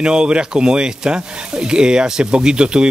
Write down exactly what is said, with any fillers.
En obras como esta, que hace poquito estuve